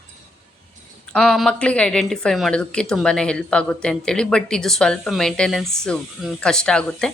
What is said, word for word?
ಮಕ್ಕಳಿಗೆ ಐಡೆಂಟಿಫೈ ಮಾಡೋದಕ್ಕೆ ತುಂಬಾ ಹೆಲ್ಪ್ ಆಗುತ್ತೆ ಅಂತೇಳಿ. ಬಟ್ ಇದು ಸ್ವಲ್ಪ ಮೇಂಟೆನೆನ್ಸು ಕಷ್ಟ ಆಗುತ್ತೆ.